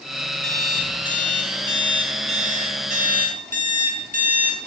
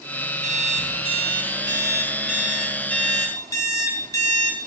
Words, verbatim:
(no speech)